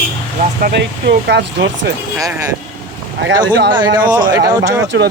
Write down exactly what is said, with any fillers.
রাস্তাটা একটু কাজ ধরছে। হ্যাঁ হ্যাঁ, এটা হচ্ছে